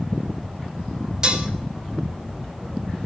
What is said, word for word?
(no speech)